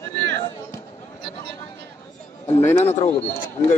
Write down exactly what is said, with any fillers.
ನೈನಾನ್ ಹತ್ರ ಹೋಗೋದು ಹಂಗ